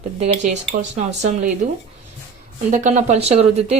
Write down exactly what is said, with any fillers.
పెద్దగా చేసుకోవాల్సిన అవసరం లేదు. అంతకన్నా పలుచగా రుద్దితే